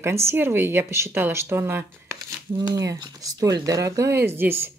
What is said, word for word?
консервы. Я посчитала, что она не столь дорогая. Здесь